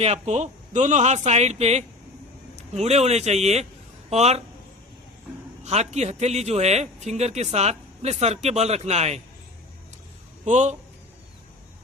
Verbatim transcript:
आपको दोनों हाथ साइड पे मुड़े होने चाहिए और हाथ की हथेली जो है फिंगर के साथ अपने सर के बल रखना है। वो